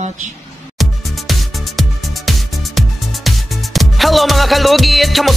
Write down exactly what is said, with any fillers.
Hello mga kalugit! Kamusta